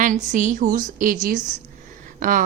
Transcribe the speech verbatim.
and C, whose age is uh,